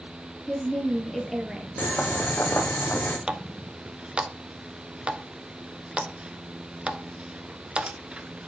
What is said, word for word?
His name is Eric.